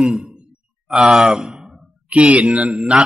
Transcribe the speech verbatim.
อ่ากี่นัก